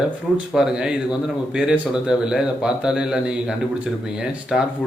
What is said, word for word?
Fruits பாருங்கள், இதுக்கு வந்து நம்ம பேரே சொல்ல தேவையில்லை, இதை பார்த்தாலே இல்லை நீங்கள் கண்டுபிடிச்சிருப்பீங்க. Star fruit